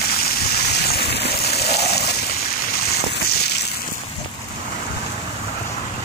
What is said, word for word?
(no speech)